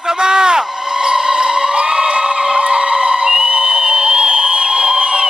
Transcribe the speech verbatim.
جماعة